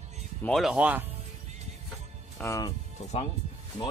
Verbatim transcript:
mỗi loại hoa à, thuộc phấn.